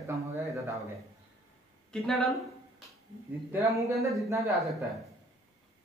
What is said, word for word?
कम हो गया, ज्यादा हो गया। कितना डालूं? तेरा मुंह के अंदर जितना भी आ सकता है।